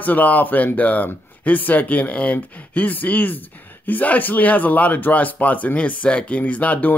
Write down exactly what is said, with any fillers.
it off and um, his second, and he's he's he's actually has a lot of dry spots in his second. He's not doing